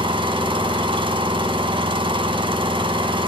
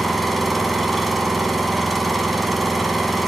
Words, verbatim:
(no speech)